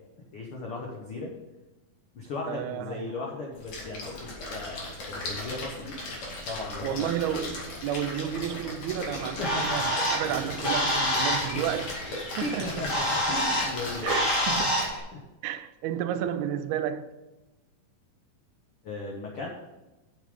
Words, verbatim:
تعيش مثلا لوحدك في جزيره، مش لوحدك آه. زي لوحدك بس يعني جزيره بس طبعا. والله لو لو المليون جنيه في جزيره انا ما عنديش حاجه ابعد عن كلها دلوقتي. انت مثلا بالنسبه لك المكان